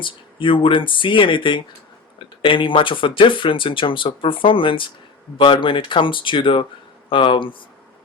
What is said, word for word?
you wouldn't see anything, any much of a difference in terms of performance. But when it comes to the um,